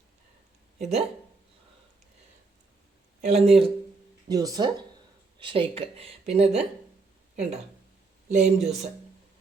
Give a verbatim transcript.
ഇത് ഇളനീർ juice shake. പിന്നെ ഇത് കണ്ടോ ലൈം ജ്യൂസ്.